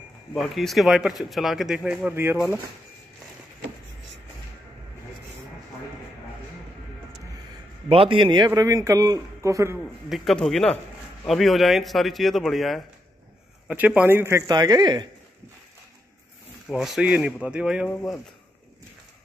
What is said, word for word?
बाकी इसके वाइपर चला के देखना एक बार, रियर वाला। बात ये नहीं है प्रवीण, कल को फिर दिक्कत होगी ना, अभी हो जाए सारी चीज़ें तो बढ़िया है। अच्छे पानी भी फेंकता है क्या ये? बहुत सही है, नहीं बताती भाई हमें बात।